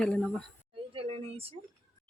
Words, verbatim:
ঢেলে নেবো, এই ঢেলে নিয়েছি।